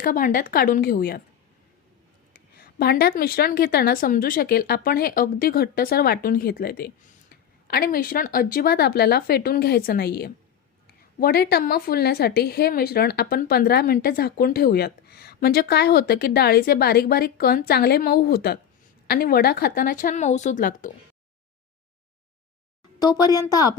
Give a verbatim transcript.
एका भांड्यात काढून घेऊयात. भांड्यात मिश्रण घेताना समजू शकेल आपण हे अगदी घट्टसर वाटून घेतलंय ते, आणि मिश्रण अजिबात आपल्याला फेटून घ्यायचं नाहीये. वडे टम्म फुलण्यासाठी हे मिश्रण आपण पंधरा मिनिटे झाकून ठेवूयात. म्हणजे काय होतं की डाळीचे बारीक बारीक कण चांगले मऊ होतात आणि वडा खाताना छान मऊसूद लागतो. तोपर्यंत आपण